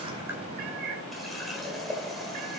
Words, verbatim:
(no speech)